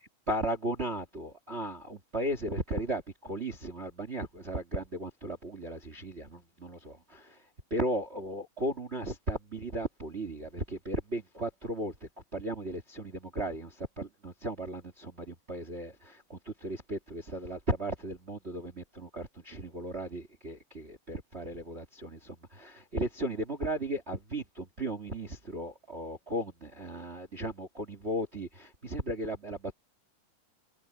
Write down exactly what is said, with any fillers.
paragonato a un paese per carità piccolissimo, l'Albania sarà grande quanto la Puglia, la Sicilia, non, non lo so, però oh, con una stabilità politica, perché per ben quattro volte, co- parliamo di elezioni democratiche, non, sta par- non stiamo parlando insomma di un paese, con tutto il rispetto, che sta dall'altra parte del mondo dove mettono cartoncini colorati che- che per fare le votazioni, insomma, elezioni democratiche, ha vinto un primo ministro oh, con, eh, diciamo, con i voti, mi sembra che la, la